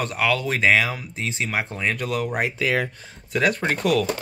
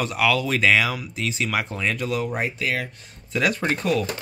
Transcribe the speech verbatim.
all the way down. Then you see Michelangelo right there. So that's pretty cool.